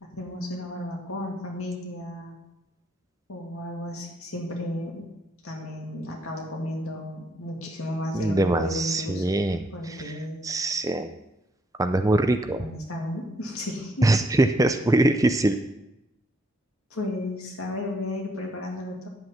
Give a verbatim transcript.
hacemos una barbacoa en familia o algo así, siempre también acabo comiendo muchísimo más de lo que Demasiado, sí, porque sí. Cuando es muy rico, está bien. Sí. sí, es muy difícil. Pues a ver, voy a ir preparándolo todo.